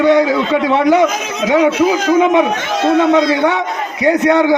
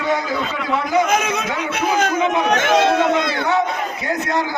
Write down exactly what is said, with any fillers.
ఒకటి వార్డులో two two number two number మీద కేసీఆర్